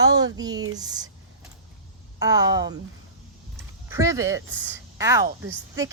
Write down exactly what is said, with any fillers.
all of these um, privets out, this thick